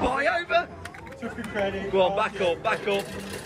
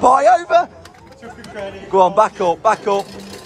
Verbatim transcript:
Bye over. Go on, back up, back up.